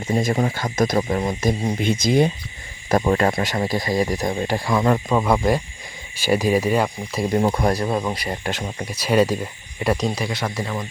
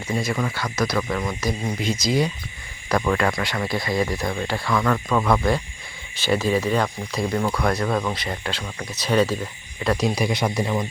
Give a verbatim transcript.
তিনি যে কোনো খাদ্যদ্রব্যের মধ্যে ভিজিয়ে তারপর এটা আপনার স্বামীকে খাইয়ে দিতে হবে। এটা খাওয়ানোর প্রভাবে সে ধীরে ধীরে আপনার থেকে বিমুখ হয়ে যাবে এবং সে একটা সময় আপনাকে ছেড়ে দিবে। এটা তিন থেকে সাত দিনের মধ্যে